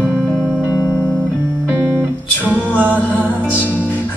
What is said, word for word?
좋아하지